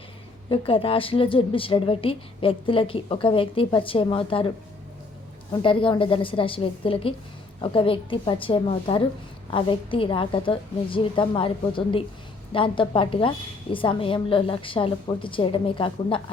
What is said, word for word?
యొక్క రాశిలో జన్మించినటువంటి వ్యక్తులకి ఒక వ్యక్తి పరిచయం అవుతారు. ఒంటరిగా ఉండే ధనుసు రాశి వ్యక్తులకి ఒక వ్యక్తి పరిచయం అవుతారు. ఆ వ్యక్తి రాకతో మీ జీవితం మారిపోతుంది. దాంతోపాటుగా ఈ సమయంలో లక్ష్యాలు పూర్తి చేయడమే కాకుండా